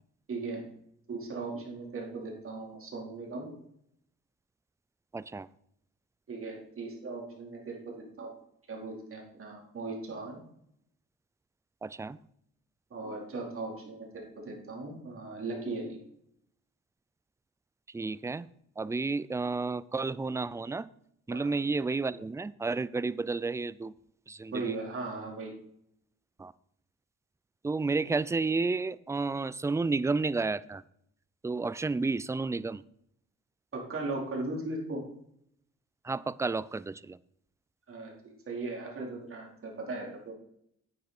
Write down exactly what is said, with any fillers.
ठीक है, दूसरा ऑप्शन मैं तेरे को देता हूँ सोनू निगम। अच्छा। ठीक है, तीसरा ऑप्शन मैं तेरे को देता हूँ, क्या बोलते हैं अपना, मोहित चौहान। अच्छा। और चौथा ऑप्शन मैं तेरे को देता हूँ अ, लकी अली। ठीक है। अभी अ, कल हो ना हो ना, मतलब मैं ये वही वाला है ना, हर घड़ी बदल रही है धूप वही जिंदगी। वही, हाँ हाँ वही। हाँ। तो मेरे ख्याल से ये अ, सोनू निगम ने गाया था। तो ऑप्शन बी सोनू निगम। पक्का लॉक कर दूँ तो इसको? हाँ, पक्का लॉक कर दो चलो। अ, ठीक, सही है यार, फिर तो तेरा आंसर पता है तेरे को।